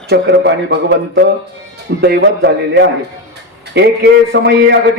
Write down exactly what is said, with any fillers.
चक्रपाणी भगवंत दैवत झालेले आहे. एके समये